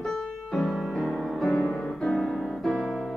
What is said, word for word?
(no speech)